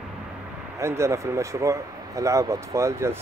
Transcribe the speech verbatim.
عندنا في المشروع ألعاب أطفال جلسة